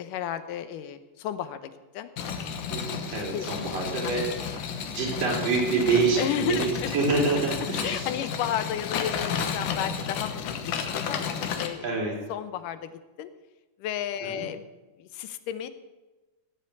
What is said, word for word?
Herhâlde, eee, sonbaharda gittim. Evet, sonbaharda ve cidden büyük bir değişiklik. Hani, ilkbaharda ya da yazın gitsen belki daha hafif geçecek ama, eee, Evet. sonbaharda gittin ve Hı hı. sistemin